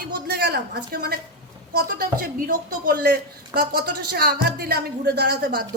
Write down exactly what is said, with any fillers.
বদলে গেলাম আজকে, মানে কতটা সে বিরক্ত করলে বা কতটা সে আঘাত দিলে আমি ঘুরে দাঁড়াতে বাধ্য।